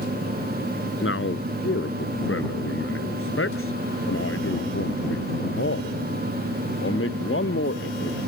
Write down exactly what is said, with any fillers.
Now, we're a bit better in many respects, and I don't want to be too hard. I'll make one more effort.